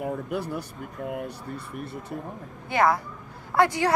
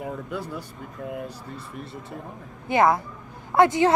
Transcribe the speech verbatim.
start a business because these fees are too high. Yeah. Uh, do you